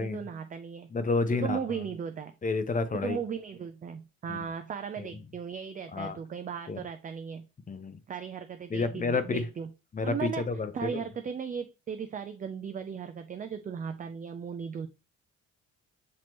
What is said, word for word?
तो नहाता नहीं है। मैं रोज तू ही तो मुंह नहाता भी नहीं हूँ। धोता है। तेरी तरह तू थोड़ा तो ही। मुंह भी नहीं धुलता है। हम्म, हाँ, सारा मैं देखती हूँ, यही रहता है, हाँ। तू कहीं बाहर तो तो रहता नहीं है। हम्म, सारी हरकतें मेरा तेरी मेरा पी, देखती हूँ। और मेरा मैं ना, पीछे तो करती सारी हो। हरकतें ना, ये तेरी सारी गंदी वाली हरकतें ना, जो तू नहाता नहीं है, मुंह नहीं धुल